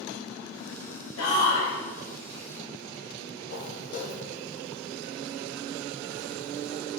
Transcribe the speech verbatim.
(no speech)